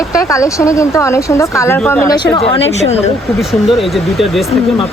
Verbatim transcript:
একটা কালেকশনে কিন্তু অনেক সুন্দর কালার কম্বিনেশন অনেক সুন্দর খুবই সুন্দর এই যে দুইটা ড্রেস থেকে